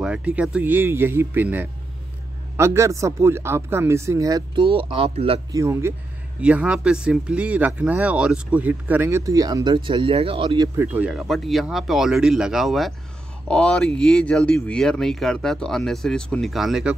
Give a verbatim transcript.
है, ठीक है। तो ये यही पिन है। अगर सपोज आपका मिसिंग है तो आप लकी होंगे। यहाँ पे सिंपली रखना है और इसको हिट करेंगे तो ये अंदर चल जाएगा और ये फिट हो जाएगा। बट यहाँ पे ऑलरेडी लगा हुआ है और ये जल्दी वियर नहीं करता है, तो अननेसेसरी इसको निकालने का